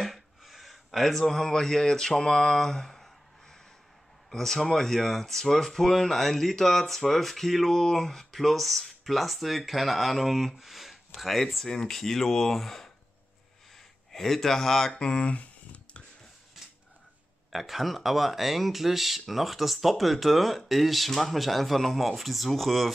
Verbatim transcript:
Also haben wir hier jetzt schon mal, was haben wir hier? zwölf Pullen, ein Liter, zwölf Kilo plus Plastik, keine Ahnung, dreizehn Kilo. Hält der Haken. Er kann aber eigentlich noch das Doppelte. Ich mache mich einfach nochmal auf die Suche